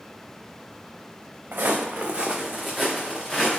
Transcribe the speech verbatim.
(no speech)